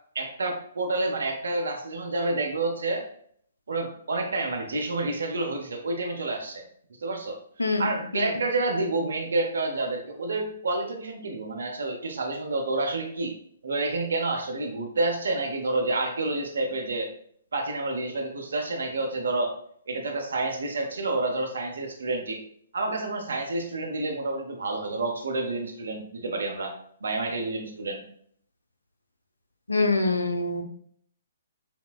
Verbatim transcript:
একটা পোর্টালে মানে একটা রাস্তা যখন যাবে দেখবে হচ্ছে ওরা অনেক টাইম মানে যে সময় রিসার্চ গুলো হয়েছিল ওই টাইমে চলে আসছে, বুঝতে পারছো? হুম। আর ক্যারেক্টার যারা দিব, মেইন ক্যারেক্টার যাদেরকে, ওদের কোয়ালিফিকেশন কি দিব মানে আসলে একটু সাজেশন দাও তো, ওরা আসলে কি, ওরা এখানে কেন আসছে? ওরা কি ঘুরতে আসছে, নাকি ধরো যে আর্কিওলজিস্ট টাইপের, যে প্রাচীন আমলের জিনিসপাতি খুঁজতে আসছে, নাকি হচ্ছে ধরো এটা তো একটা সায়েন্স রিসার্চ ছিল, ওরা ধরো সায়েন্সের স্টুডেন্টই। আমার কাছে মনে হয় সায়েন্সের স্টুডেন্ট দিলে মোটামুটি একটু ভালো হয়, ধরো অক্সফোর্ডের দুজন স্টুডেন্ট দিতে পারি আমরা, বা এমআইটির দুজন স্টুডেন্ট। হুম।